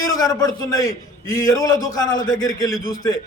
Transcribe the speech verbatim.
కనపడుతున్నాయి ఈ ఎరువుల దుకాణాల దగ్గరికి వెళ్ళి చూస్తే.